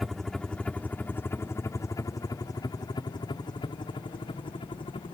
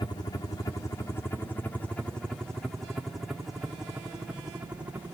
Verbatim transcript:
(no speech)